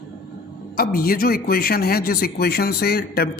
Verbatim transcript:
अब ये जो इक्वेशन है, जिस इक्वेशन से टेम्प